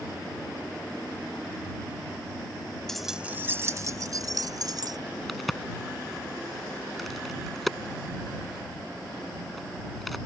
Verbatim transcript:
(no speech)